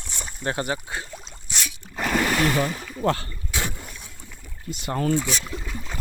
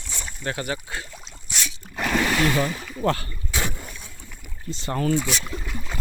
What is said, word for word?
দেখা যাক কি হয়। বাহ কি সাউন্ড